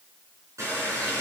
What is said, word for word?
(no speech)